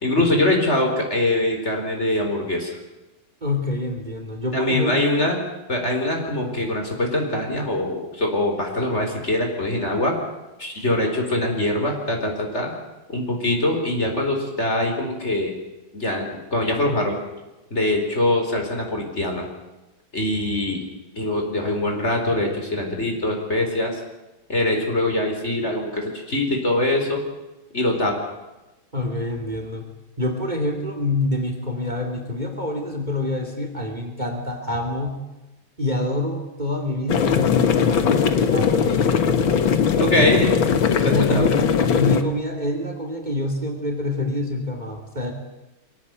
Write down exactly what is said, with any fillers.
Incluso yo le he echado ca- eh, carne de hamburguesa. Ok, entiendo. Yo por lo También hay menos, una, hay unas como que con la sopa instantánea o, so- o pasta normal si quieres, pones en agua. Yo le he hecho fue las hierbas, ta, ta, ta, ta, un poquito y ya cuando está ahí como que, ya, cuando ya aflojaron, de hecho salsa napolitana. Y, y lo dejo ahí un buen rato, le echo cilantrito, especias, eh, le echo luego ya ahí sí, le hago un queso chichito y todo eso y lo tapo. ok, entiendo. Yo, por ejemplo, de mis comidas, mi comida favorita, siempre lo voy a decir, a mí me encanta, amo y adoro toda mi vida la comida mexicana. Ok, respetable. Mi comida, es la comida que yo siempre he preferido y siempre he amado. O sea,